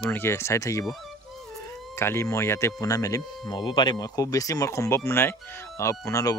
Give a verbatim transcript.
আপোনালোকে চাই থাকিব কালি মই ইয়াতে পোনা মেলিম মই পাৰে মই খুব বেছি মই সম্ভৱ নাই পোনা ল'ব